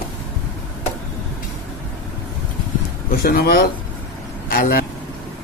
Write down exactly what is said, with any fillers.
Question number eleven.